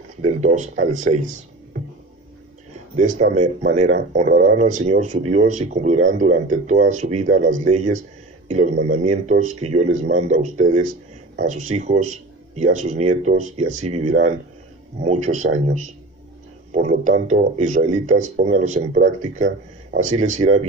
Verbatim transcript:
del dos al seis. De esta manera honrarán al Señor su Dios y cumplirán durante toda su vida las leyes y los mandamientos que yo les mando a ustedes, a sus hijos y a sus nietos, y así vivirán muchos años. Por lo tanto, israelitas, pónganlos en práctica, así les irá bien